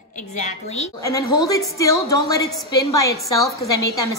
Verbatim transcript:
Exactly. And then hold it still. Don't let it spin by itself because I made that mistake.